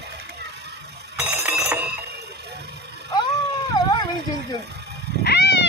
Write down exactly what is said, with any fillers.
Oh,